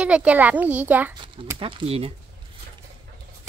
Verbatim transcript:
Cái này cha làm cái gì cha? Làm cách gì nè?